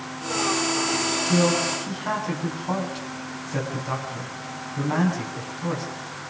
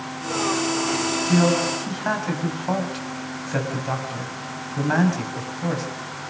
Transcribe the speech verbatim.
You know, he has a good heart, said the doctor, romantic, of course,